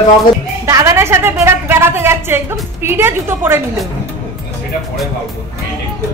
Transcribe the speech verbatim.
দাদানের সাথে বেড়াতে যাচ্ছে, একদম স্পিডে জুতো পরে নিল। সেটা পরে ভাববো।